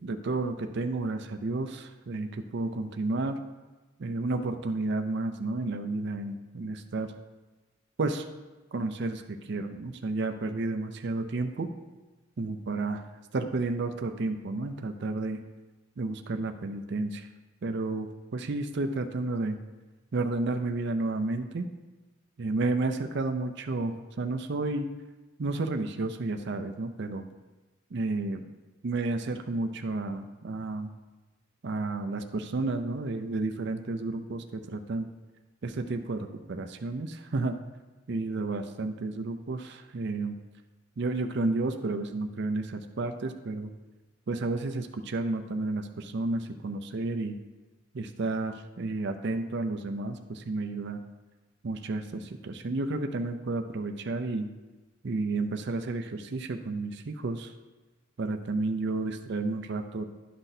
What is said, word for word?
de todo lo que tengo, gracias a Dios, eh, que puedo continuar, eh, una oportunidad más, ¿no? En la vida, en, en estar, pues, con los seres que quiero, ¿no? O sea, ya perdí demasiado tiempo como para estar perdiendo otro tiempo, ¿no? En tratar de, de buscar la penitencia. Pero, pues sí, estoy tratando de, de ordenar mi vida nuevamente. Eh, me, me he acercado mucho, o sea, no soy, no soy religioso, ya sabes, ¿no? Pero eh, me acerco mucho a, a, a las personas, ¿no? De, de diferentes grupos que tratan este tipo de recuperaciones y de bastantes grupos. Eh, yo, yo creo en Dios, pero a veces no creo en esas partes, pero pues a veces escuchar, ¿no? También a las personas y conocer y, y estar eh, atento a los demás, pues sí me ayuda mucho a esta situación. Yo creo que también puedo aprovechar y, y empezar a hacer ejercicio con mis hijos para también yo distraerme un rato